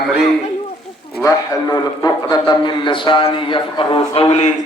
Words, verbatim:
أمري واحلل عقدة من لساني يفقهوا قولي